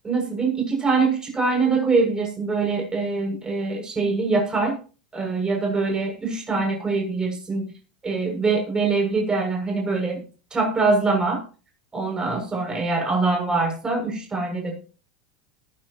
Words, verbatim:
nasıl diyeyim, iki tane küçük ayna da koyabilirsin böyle, eee, eee, şeyli, yatay, eee, ya da böyle üç tane koyabilirsin. Eee, ve velevli derler, hani, böyle çaprazlama. Ondan sonra eğer alan varsa üç tane de